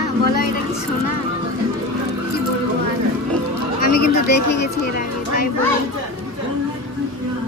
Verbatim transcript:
বলো এটা কি সোনা? কি বলবো আর, আমি কিন্তু দেখে গেছি এর আগে, তাই বলি।